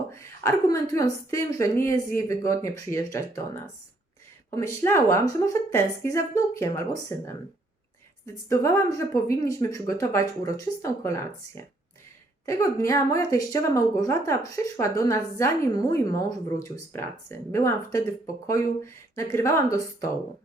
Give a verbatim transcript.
argumentując tym, że nie jest jej wygodnie przyjeżdżać do nas. Pomyślałam, że może tęskni za wnukiem albo synem. Zdecydowałam, że powinniśmy przygotować uroczystą kolację. Tego dnia moja teściowa Małgorzata przyszła do nas, zanim mój mąż wrócił z pracy. Byłam wtedy w pokoju, nakrywałam do stołu.